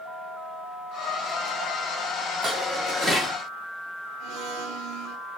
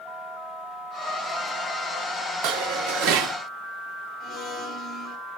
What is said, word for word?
(no speech)